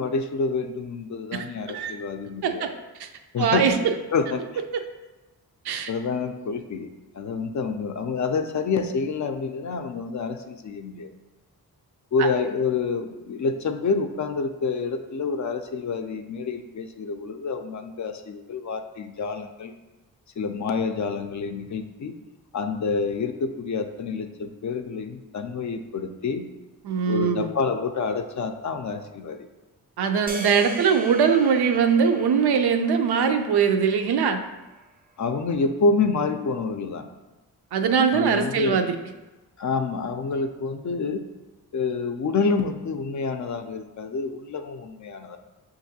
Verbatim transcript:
படை சுட வேண்டும் என்பதுதானே அரசியல்வாதிகளுடைய வாய் பிரதான கொள்கை. அத வந்து அவங்க அவங்க அத சரியா செய்யல அப்டின்னா, அவங்க வந்து அரசியல் செய்ய முடியாது. ஒரு அ ஒரு லட்சம் பேர் உட்கார்ந்திருக்க இடத்துல ஒரு அரசியல்வாதி மேடையில் பேசுகிற பொழுது, அவங்க அங்க அசைவுகள், வார்த்தை ஜாலங்கள், சில மாயஜாலங்களை நிகழ்த்தி, அந்த இருக்கக்கூடிய அத்தனை லட்சம் பேர்களையும் தன்மையப்படுத்தி, ஒரு ம். டப்பால போட்டு அடைச்சா தான் அவங்க அரசியல்வாதி. அது அந்த இடத்துல உடல் மொழி வந்து உண்மையிலேருந்து மாறி போயிருது இல்லைங்களா? அவங்க எப்பவுமே மாறி போனவர்கள் தான். அதனால தான அவங்க வந்து அரசியல்வாதி. ஆமா. அவங்களுக்கு வந்து அ உடலும் வந்து உண்மையானதாக இருக்காது. உள்ளமும் உண்மையானதா